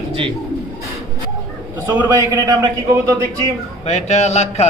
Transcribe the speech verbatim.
জি তো সৌর ভাই এখানে এটা আমরা কি কবুতর দেখছি ভাই? এটা লাক্ষা